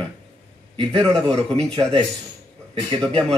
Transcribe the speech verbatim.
Il vero lavoro comincia adesso, perché dobbiamo